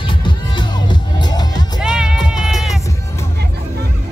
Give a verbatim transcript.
(no speech)